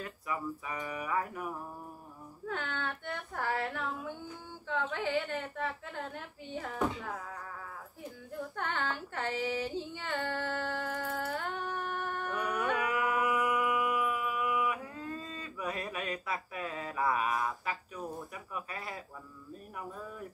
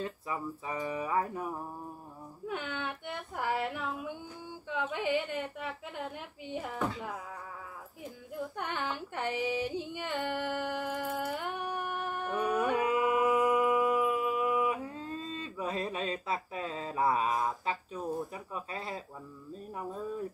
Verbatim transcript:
จำเจอไอ้น้องน่าจะสายน้องมึงก็ไปเฮ็ดได้จากกระเดินปีหาปลากินอยู่ทางไก่ยิงเอ๋ยไปเฮ็ดได้ตักแต่ลาตักจูจังก็แค่วันนี้น้องเอ้ย